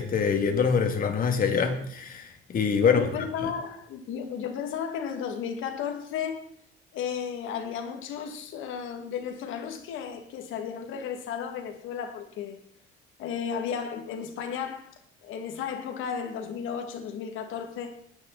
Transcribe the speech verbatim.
este, yendo los venezolanos hacia allá. Y bueno, Yo pensaba, yo, yo pensaba que en el dos mil catorce eh, había muchos eh, venezolanos que, que se habían regresado a Venezuela porque eh, había en España, en esa época del dos mil ocho, dos mil catorce,